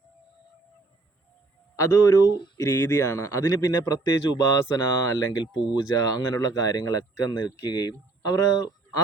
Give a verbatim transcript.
അതൊരു രീതിയാണ്. അതിന് പിന്നെ പ്രത്യേകിച്ച് ഉപാസന അല്ലെങ്കിൽ പൂജ അങ്ങനെയുള്ള കാര്യങ്ങളൊക്കെ നിൽക്കുകയും അവർ